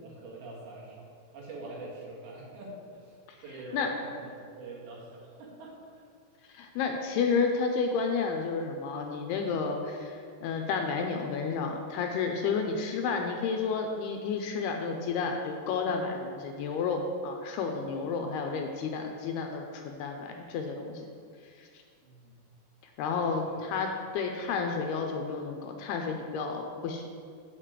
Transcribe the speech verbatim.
那喝到三场，而且我还得吃饭，这个那我也不知道想。那其实它最关键的就是什么？你那个嗯蛋白鸟根上，它是所以说你吃饭，你可以说你可以吃点那个鸡蛋，就高蛋白的东西，牛肉啊，瘦的牛肉，还有这个鸡蛋，鸡蛋都是纯蛋白这些东西。然后它对碳水要求不用那么高，碳水你不要不许